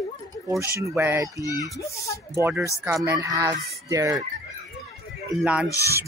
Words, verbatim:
portion where the boarders come and have their lunch